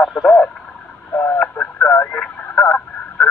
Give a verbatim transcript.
Not so bad. Uh, but uh, it's, uh,